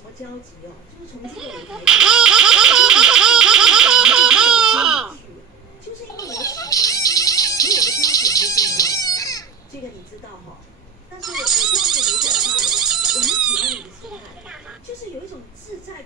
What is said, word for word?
焦急哦，就是从这个舞台就是因为我喜欢，因为我的标准就是这样，这个你知道哈。但是我知道你没在怕的，我很喜欢你的心态，就是有一种自在